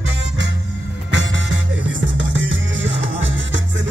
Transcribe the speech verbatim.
(no speech)